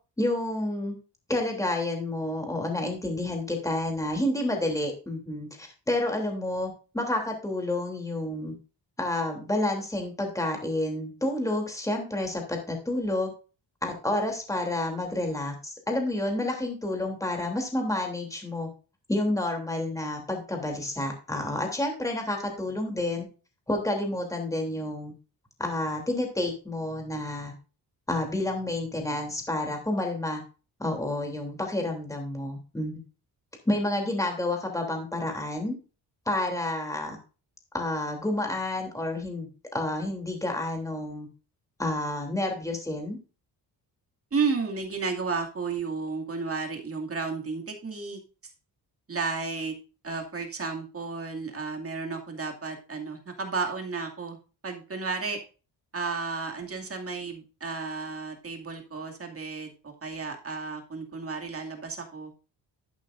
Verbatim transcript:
Yung kalagayan mo, oo, naintindihan kita na hindi madali, mhm. Pero alam mo, makakatulong yung, ah, balanseng pagkain, tulog, siyempre sapat na tulog at oras para mag-relax. Alam mo yun, malaking tulong para mas ma-manage mo yung normal na pagkabalisa, oo. At siyempre nakakatulong din, huwag kalimutan din yung, ah, tini-take mo na Ah, bilang maintenance para kumalma, oo, yung pakiramdam mo, hmm. May mga ginagawa ka pa bang paraan para, ah, gumaan or hin ah, hindi gaanong, ah, nerbyusin? Hmm, may ginagawa ako yung kunwari yung grounding techniques, like, ah, for example, ah, meron ako dapat ano, nakabaon na ako. 'Pag kunwari, ah, andiyan sa may, ah, table ko sa bed o kaya, ah, kung kunwari lalabas ako,